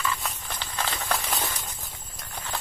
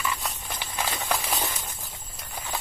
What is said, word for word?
(no speech)